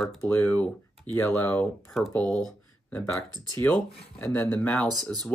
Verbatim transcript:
dark blue, yellow, purple, then back to teal. And then the mouse as well.